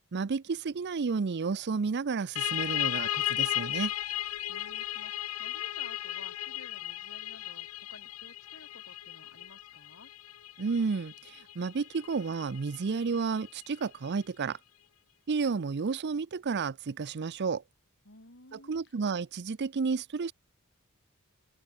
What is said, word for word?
間引きすぎないように様子を見ながら進めるのがコツですよね。へえ、その間引いた後は肥料や水やりなど他に気をつけることっていうのはありますか？うん。間引き後は水やりは土が乾いてから、肥料も様子を見てから追加しましょう。うーん。作物が一時的にストレス